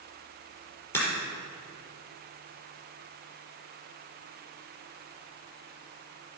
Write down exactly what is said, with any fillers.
(no speech)